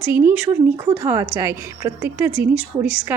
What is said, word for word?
জিনিস ওর নিখুঁত হওয়া চাই, প্রত্যেকটা জিনিস পরিষ্কার